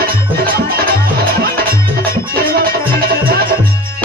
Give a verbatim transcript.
(no speech)